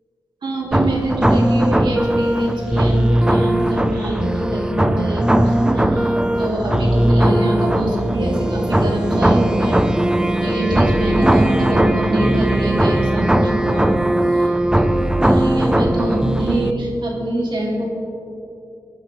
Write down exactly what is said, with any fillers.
हाँ, अभी मैंने तो रिव्यू भी एक्सपीरियंस किया है क्योंकि यहाँ का माल तो खरीदना तो है सबसे, है ना? तो अभी तो फिलहाल यहाँ का मौसम वैसे काफ़ी गर्म चल रहा है, तो ये चीज़ मैंने तो अपने घर को हीट कर लिया था एक साल की शुरुआत में। तो वही है, मैं तो अपनी अपनी शहर को